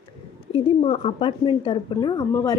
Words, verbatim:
ఇది మా అపార్ట్మెంట్ తరపున అమ్మవారి